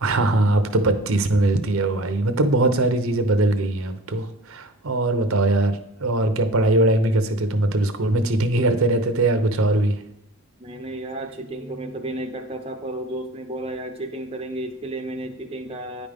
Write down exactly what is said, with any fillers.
हाँ हाँ, अब तो पच्चीस में मिलती है भाई, मतलब बहुत सारी चीज़ें बदल गई हैं अब तो। और बताओ यार, और क्या पढ़ाई वढ़ाई में कैसे थे तुम? मतलब स्कूल में चीटिंग ही करते रहते थे या कुछ और भी? नहीं नहीं यार, चीटिंग तो मैं कभी नहीं करता था, पर वो दोस्त ने बोला यार चीटिंग करेंगे, इसके लिए मैंने चीटिंग का